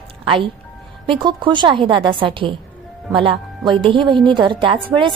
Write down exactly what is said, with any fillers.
आई, मी खूप खुश आहे दादासाठी. मला वैदेही वहिनी तर त्याच वेळेस